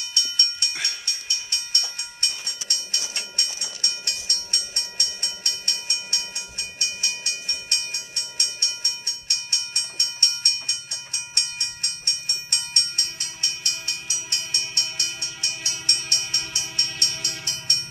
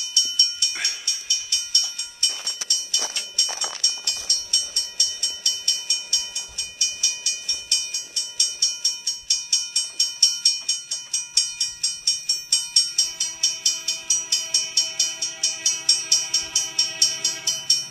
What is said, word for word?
(no speech)